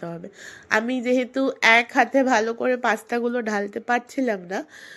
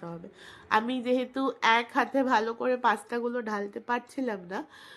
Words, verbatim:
রাখতে হবে। আমি যেহেতু এক হাতে ভালো করে পাস্তাগুলো ঢালতে পারছিলাম না,